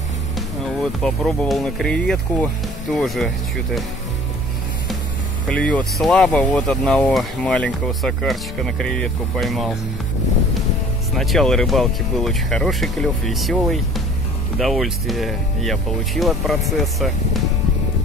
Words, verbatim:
Вот, попробовал на креветку. Тоже что-то клюет слабо. Вот одного маленького сакарчика на креветку поймал. С начала рыбалки был очень хороший клев, веселый. Удовольствие я получил от процесса.